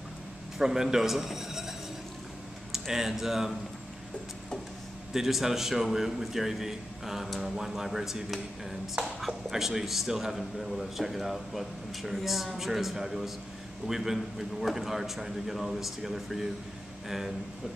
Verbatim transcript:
from Mendoza, and um, they just had a show with, with Gary Vee on uh, Wine Library T V, and actually still haven't been able to check it out, but I'm sure it's yeah, I'm sure it's fabulous. But we've been we've been working hard trying to get all this together for you, and.